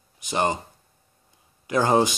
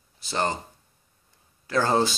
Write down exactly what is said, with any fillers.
So, dear host,